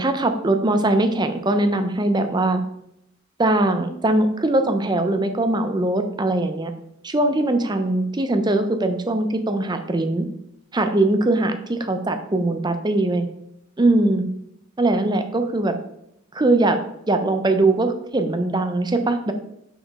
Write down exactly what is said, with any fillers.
ถ้าขับรถมอไซค์ไม่แข็งก็แนะนำให้แบบว่าจ้างจ้างขึ้นรถสองแถวหรือไม่ก็เหมารถอะไรอย่างเงี้ยช่วงที่มันชันที่ฉันเจอก็คือเป็นช่วงที่ตรงหาดริ้นหาดริ้นคือหาดที่เขาจัดฟูลมูนปาร์ตี้เว้ยอืมนั่นแหละนั่นแหละก็คือแบบคืออยากอยากลองไปดูก็เห็นมันดังใช่ปะแบบ